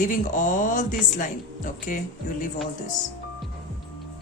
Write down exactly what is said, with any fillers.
leaving all this line. Okay, you leave all this.